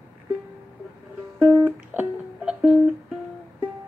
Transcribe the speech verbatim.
(no speech)